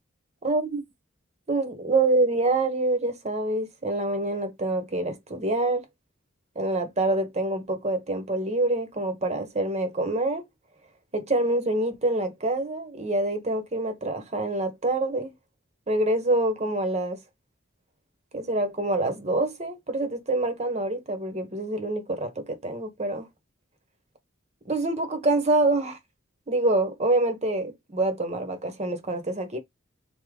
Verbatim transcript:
Oh, pues lo de diario, ya sabes, en la mañana tengo que ir a estudiar, en la tarde tengo un poco de tiempo libre como para hacerme de comer, echarme un sueñito en la casa y ya de ahí tengo que irme a trabajar en la tarde. Regreso como a las, ¿qué será? Como a las doce. Por eso te estoy marcando ahorita, porque pues es el único rato que tengo, pero pues un poco cansado. Digo, obviamente voy a tomar vacaciones cuando estés aquí,